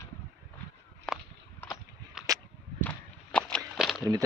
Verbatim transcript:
तर मित्र